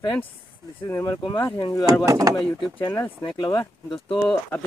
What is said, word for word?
Friends, this is Nirmal Kumar and you are watching my YouTube channel snack lover. दोस्तों, अभी